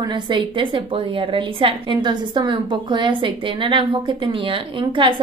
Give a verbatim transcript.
con aceite se podía realizar. Entonces tomé un poco de aceite de naranjo que tenía en casa